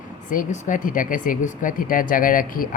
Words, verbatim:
sec square থিটাকে sec square থিটার জায়গায় রাখি